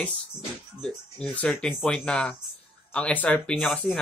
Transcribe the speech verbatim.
yung certain point na ang S R P niya kasi